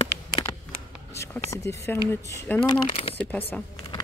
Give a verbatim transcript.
Je crois que c'est des fermetures. Ah non, non, c'est pas ça.